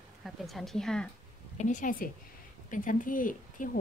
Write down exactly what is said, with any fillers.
เป็นชั้นที่ห้าไม่ใช่สิเป็นชั้นที่ที่หก